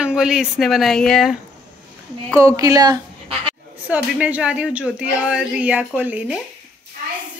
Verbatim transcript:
रंगोली इसने बनाई है, कोकिला। सो अभी मैं जा रही हूँ ज्योति और रिया को लेने।